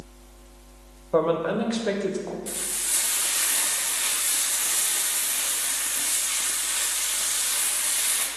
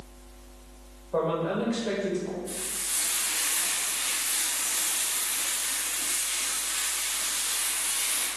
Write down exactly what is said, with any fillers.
from an unexpected call.